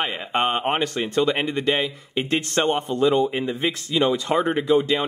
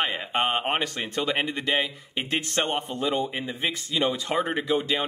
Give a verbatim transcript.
Uh, honestly, until the end of the day, it did sell off a little in the V I X. You know, it's harder to go down